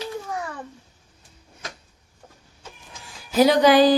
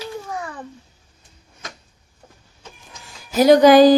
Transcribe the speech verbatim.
Hello guys.